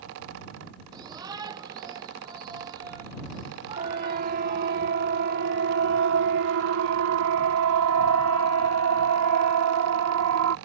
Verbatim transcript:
(no speech)